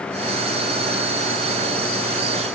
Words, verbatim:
(no speech)